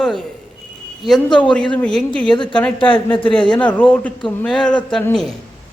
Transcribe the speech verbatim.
எந்த ஒரு இதுவுமே எங்கே எது கனெக்ட் ஆகிருக்குன்னே தெரியாது. ஏன்னா ரோட்டுக்கு மேலே தண்ணி,